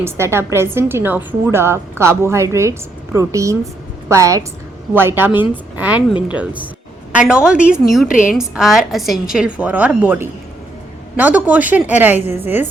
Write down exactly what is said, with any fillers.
that are present in our food are carbohydrates, proteins, fats, vitamins and minerals. And all these nutrients are essential for our body. Now the question arises is,